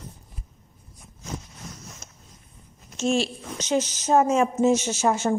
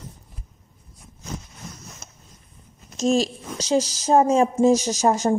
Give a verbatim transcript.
कि शेषशाह ने अपने शासन